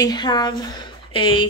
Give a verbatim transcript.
We have a